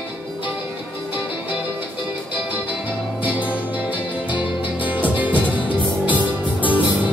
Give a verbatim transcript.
(no speech)